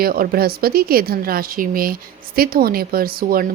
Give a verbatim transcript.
और बृहस्पति के धन राशि में स्थित होने पर सुवर्ण